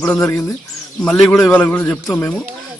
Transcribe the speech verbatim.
ఇవ్వడం జరిగింది. మళ్ళీ కూడా ఇవాళ కూడా చెప్తాం మేము